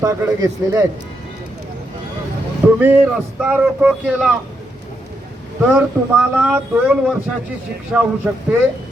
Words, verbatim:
कडे घेतलेले आहेत. तुम्ही रस्ता रोको केला तर तुम्हाला दोन वर्षाची शिक्षा होऊ शकते.